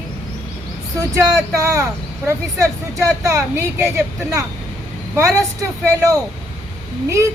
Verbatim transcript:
Sujatha, professor Sujatha మీకే చెప్తున్నా, worst fellow, నీ